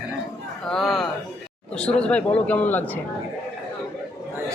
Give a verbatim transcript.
হ্যাঁ। তো সুরজ ভাই বলো কেমন লাগছে?